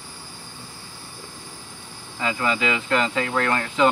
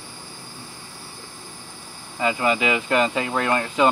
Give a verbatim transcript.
I just want to do is go and take it where you want your cylinder.